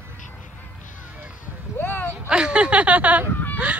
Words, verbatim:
Whoa.